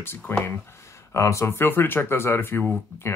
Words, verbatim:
Gypsy Queen. Um, so feel free to check those out if you, you know,